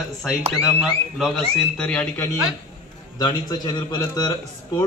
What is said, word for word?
Sahil Kadam blog असेल तर या ठिकाणी दाणीचं चॅनल पहिलं तर स्पोर्ट